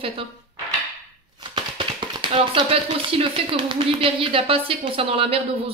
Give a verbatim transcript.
En fait, hein. Alors ça peut être aussi le fait que vous vous libériez d'un passé concernant la mère de vos